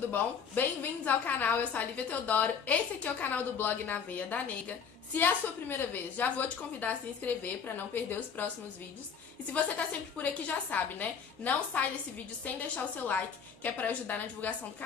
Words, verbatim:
Tudo bom? Bem-vindos ao canal, eu sou a Lívia Teodoro, esse aqui é o canal do blog Na Veia da Nega. Se é a sua primeira vez, já vou te convidar a se inscrever para não perder os próximos vídeos. E se você tá sempre por aqui, já sabe, né? Não sai desse vídeo sem deixar o seu like, que é para ajudar na divulgação do canal.